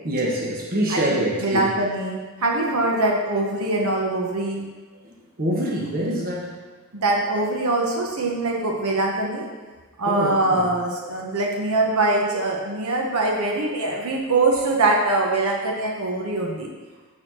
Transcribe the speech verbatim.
Yes, yes. Please share your And experience. telepathy. Have you heard that ovary and all ovary? Ovary, where is that? That ovary also same like Velakani. Oh, okay. Uh, s- uh, like nearby, uh, nearby, very near. We goes to that uh, Velakani and ovary only.